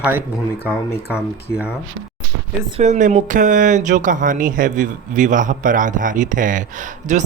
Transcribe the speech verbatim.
सहायक भूमिकाओं में काम किया। इस फिल्म में मुख्य जो कहानी है विवाह पर आधारित है, जो